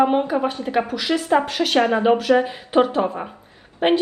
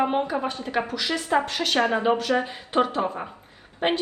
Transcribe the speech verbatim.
Mąka właśnie taka puszysta, przesiana dobrze, tortowa. Będzie